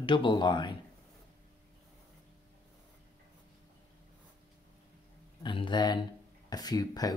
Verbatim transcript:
double line, and then a few pokes.